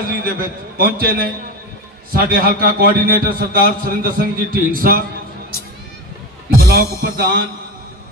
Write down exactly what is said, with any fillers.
ਦੇ ਵਿੱਚ ਪਹੁੰਚੇ ਨੇ ਸਾਡੇ ਹਲਕਾ ਕੋਆਰਡੀਨੇਟਰ ਸਰਦਾਰ ਸੁਰਿੰਦਰ ਸਿੰਘ ਜੀ ਢੀਂਡਸਾ, ਬਲਾਕ ਪ੍ਰਧਾਨ